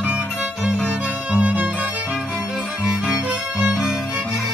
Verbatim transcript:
(no speech)